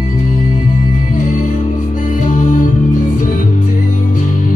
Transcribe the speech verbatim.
(no speech)